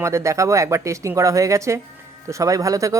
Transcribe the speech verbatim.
আমাদের দেখাবো। একবার টেস্টিং করা হয়ে গেছে। তো সবাই ভালো থেকো।